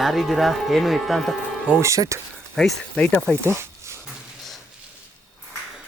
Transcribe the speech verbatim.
ಯಾರಿದ್ದೀರಾ ಏನು ಎತ್ತ ಅಂತ. ಓ ಶಟ್ ಗೈಸ್, ಲೈಟ್ ಆಫ್ ಐತೆ.